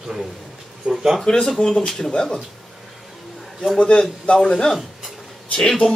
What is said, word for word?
음. 그럴까? 그래서 그 운동 시키는 거야, 그건. 연고대 나오려면 제일 돈